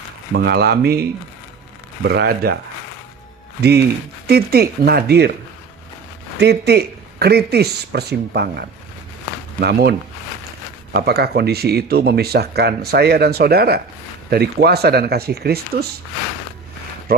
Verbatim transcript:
mengalami berada di titik nadir, titik kritis persimpangan. Namun, apakah kondisi itu memisahkan saya dan saudara dari kuasa dan kasih Kristus?